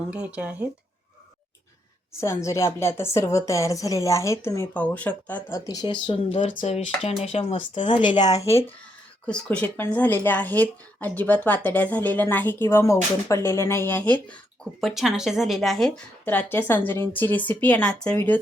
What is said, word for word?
घ्यायचे आहेत। सांजोरी आपल्या आता सर्व तयार झालेल्या आहेत, तुम्ही पाहू शकतात। अतिशय सुंदर चविष्ट आणि अशा मस्त झालेल्या आहेत, खुसखुशीत पण झालेल्या आहेत, अजिबात वातड्या झालेल्या नाही किंवा मऊगण पडलेल्या नाही आहेत, खूपच छान अशा झालेल्या आहेत। तर आजच्या सांजोरींची रेसिपी आणि आजचा व्हिडिओ